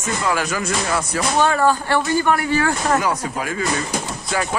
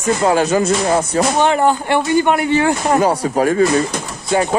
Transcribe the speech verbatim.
C'est par la jeune génération. Voilà, et on finit par les vieux. Non, c'est pas les vieux, mais c'est incroyable.